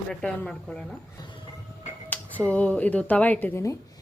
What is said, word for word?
Turn ಮಾಡ್ಕೊಳ್ಳೋಣ. So ಇದು ತವಾ ಇಟ್ಟಿದ್ದೀನಿ,